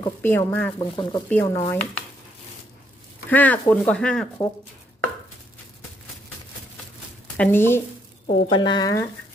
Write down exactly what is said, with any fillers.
ก็เปรี้ยวมากบางคนก็เปรี้ยวน้อยห้าคนก็ห้าครกอันนี้ปูปลาร้า